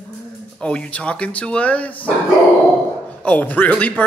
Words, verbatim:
Oh, you talking to us? Oh, really?